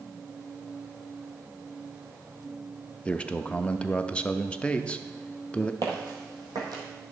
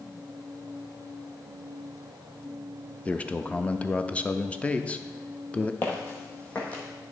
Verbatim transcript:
They're still common throughout the southern states. The